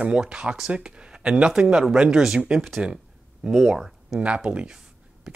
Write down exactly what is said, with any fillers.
and more toxic, and nothing that renders you impotent more than that belief.